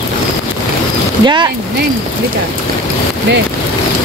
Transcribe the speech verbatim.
Ya. Neng, neng, dika. Be.